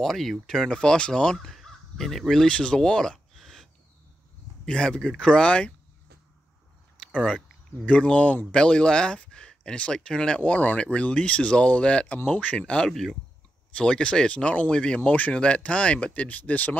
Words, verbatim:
water, you turn the faucet on and it releases the water. You have a good cry or a good long belly laugh, and it's like turning that water on. It releases all of that emotion out of you. So like I say, it's not only the emotion of that time, but there's, there's some